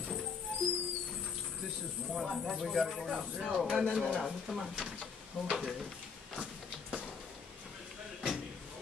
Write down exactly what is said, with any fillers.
This is one. Well, we got to go to zero. No, no, no, no. Come on. Okay.